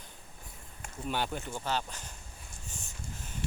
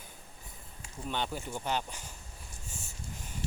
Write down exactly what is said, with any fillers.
ผมมาเพื่อสุขภาพ